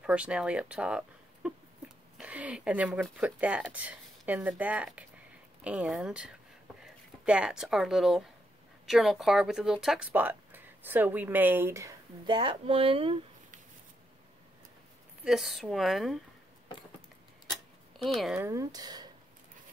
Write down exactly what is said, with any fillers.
personality up top. And then we're going to put that in the back. And that's our little journal card with a little tuck spot. So we made that one, this one, and